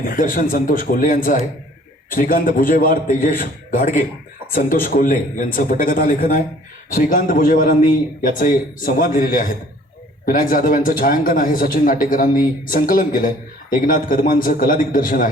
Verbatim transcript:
दिग्दर्शन संतोष कोल्हे यांचं आहे. श्रीकांत भुजेवार, तेजेश घाडगे, संतोष कोल्हे यांचं पटकथा लेखन आहे. श्रीकांत भुजेवारांनी याचे संवाद लिहिलेले आहेत. विनायक जाधव यांचं छायांकन आहे. सचिन नाटेकरांनी संकलन केलंय. एकनाथ कदमांचं कला दिग्दर्शन आहे.